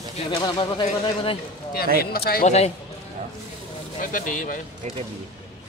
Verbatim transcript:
ไปมามาใส่มาใส่มาใส่บ่ใส่บ่ใส่ก็ดีไปก็ดี